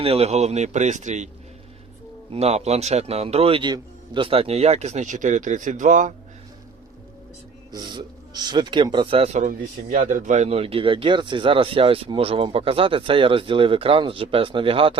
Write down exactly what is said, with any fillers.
Змінили головний пристрій на планшет на Android. Достатньо якісний, чотири тридцять два. З швидким процесором вісім ядер, два і нуль гігагерц. І зараз я ось можу вам показати. Це я розділив екран з джі пі ес-навігатора.